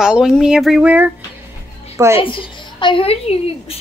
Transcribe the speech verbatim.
following me everywhere, but I, I heard you